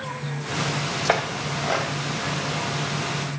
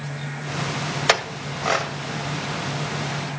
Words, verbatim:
(no speech)